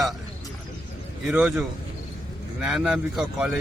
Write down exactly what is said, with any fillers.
ఈరోజు జ్ఞానాంబిక కాలేజ్